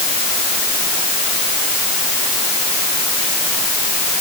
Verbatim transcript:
(no speech)